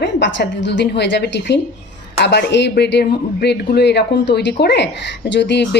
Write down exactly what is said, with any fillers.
বাচ্চাদের দুদিন হয়ে যাবে টিফিন। আবার এই ব্রেডের ব্রেডগুলো এরকম তৈরি করে যদি